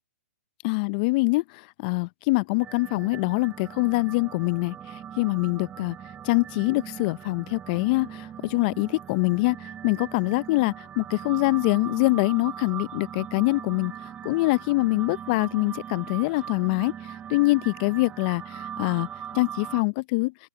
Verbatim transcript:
À, đối với mình nhá, ờ, khi mà có một căn phòng ấy, đó là một cái không gian riêng của mình này. Khi mà mình được, à, trang trí, được sửa phòng theo cái, a, nói chung là ý thích của mình đi ha, mình có cảm giác như là một cái không gian giếng riêng đấy nó khẳng định được cái cá nhân của mình, cũng như là khi mà mình bước vào thì mình sẽ cảm thấy rất là thoải mái. Tuy nhiên thì cái việc là, à, trang trí phòng các thứ